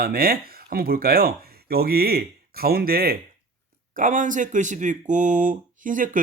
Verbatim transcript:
다음에 한번 볼까요? 여기 가운데 까만색 글씨도 있고 흰색 글